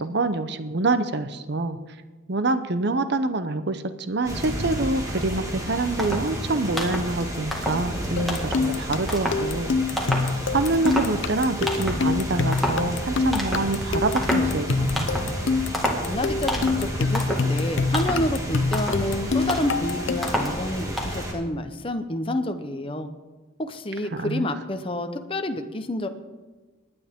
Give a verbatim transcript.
건 역시 모나리자였어. 워낙 유명하다는 건 알고 있었지만 실제로 그림 앞에 사람들이 엄청 모여 있는 걸 보니까 분위기가 정말 다르더라고. 화면으로 볼 때랑 느낌이 많이 달라서 한참 멍하니 바라봤던 기억이 나. 모나리자를 직접 보셨을 때 화면으로 볼 때와는 또 다른 분위기나 감정을 느끼셨다는 말씀 인상적이에요. 혹시 그림 아, 앞에서 특별히 느끼신 적